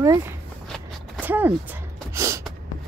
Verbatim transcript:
tent.